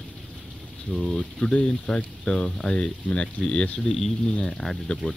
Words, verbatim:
So today, in fact, uh, I, I mean, actually, yesterday evening I added about